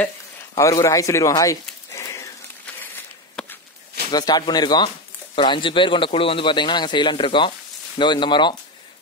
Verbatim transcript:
அவருக்கு ஒரு ஹாய் சொல்லிடுவோம். ஹாய். இப்போ ஸ்டார்ட் பண்ணியிருக்கோம். ஒரு அஞ்சு பேர் கொண்ட குழு வந்து பார்த்தீங்கன்னா நாங்கள் செய்யலான்ட்டு இருக்கோம். இந்த இந்த மரம்